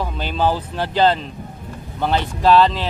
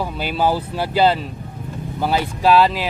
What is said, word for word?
May mouse na dyan, mga scanner.